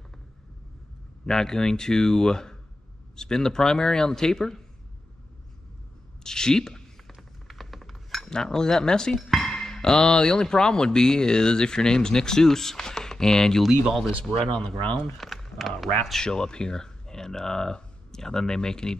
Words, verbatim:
Not going to spin the primary on the taper. It's cheap. Not really that messy. Uh, the only problem would be is if your name's Nick Seuss and you leave all this bread on the ground, uh, rats show up here, and uh, yeah, then they make an even